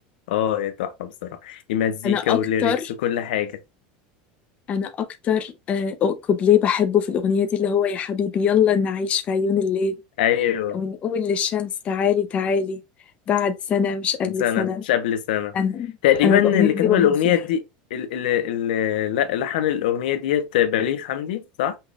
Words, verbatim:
آه، هي تحفة بصراحة، أنا المزيكا والlyrics أكتر وكل حاجة. أنا أكتر آآ أ كوبليه باحبه في الأغنية دي اللي هو يا حبيبي يالّا نعيش في عيون الليل، أيوه. ونقول للشمس تعالي، تعالي بعد سنة مش قبل سنة سنة، مش قبل سنة، أنا أنا تقريبًا الأغنية اللي دي كاتب باموت الأغنية فيها. دي ال ال ال ل لحَن الأغنية ديّة بليغ حمدي صح؟